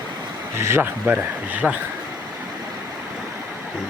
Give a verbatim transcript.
Жах бере, жах.